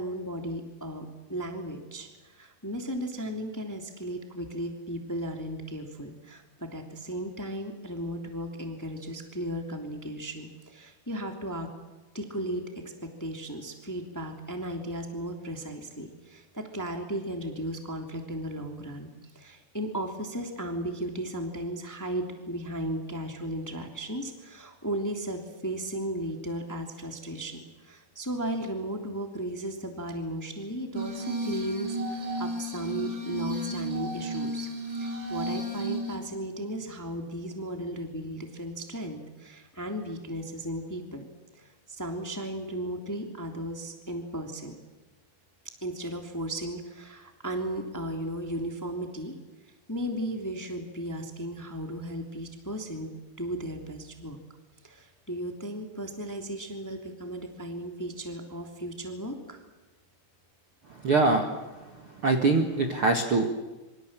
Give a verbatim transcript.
own body uh, language. Misunderstanding can escalate quickly if people aren't careful, but at the same time, remote work encourages clear communication. You have to articulate expectations, feedback, and ideas more precisely. That clarity can reduce conflict in the long run. In offices, ambiguity sometimes hide behind casual interactions, only surfacing later as frustration. So while remote work raises the bar emotionally, it also cleans up some long-standing issues. What I find fascinating is how these models reveal different strengths and weaknesses in people. Some shine remotely, others in person. Instead of forcing un, uh, you know, uniformity, maybe we should be asking how to help each person do their best work. Do you think personalization will become a defining feature of future work? Yeah, I think it has to.